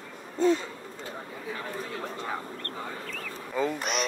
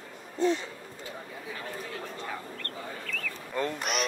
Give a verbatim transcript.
Oh,